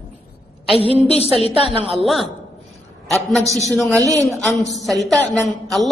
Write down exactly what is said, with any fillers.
ay hindi salita ng Allah at nagsisinungaling ang salita ng Allah